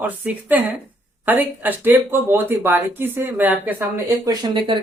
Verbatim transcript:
और सीखते हैं हर एक स्टेप को बहुत ही बारीकी से। मैं आपके सामने एक क्वेश्चन लेकर